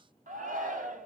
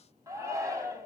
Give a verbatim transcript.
(no speech)